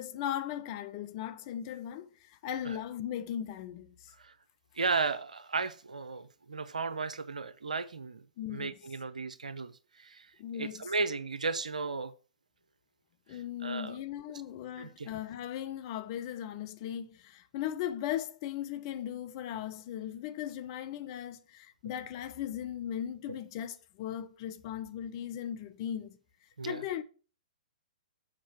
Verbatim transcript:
Just normal candles, not scented one. I love making candles. Yeah, I've uh, you know found myself you know liking making you Yes. know these candles. It's Yes. amazing. You just you know Mm, uh, you know what? yeah, Uh, having hobbies is honestly one of the best things we can do for ourselves because reminding us that life isn't meant to be just work, responsibilities, and routines. At yeah. the end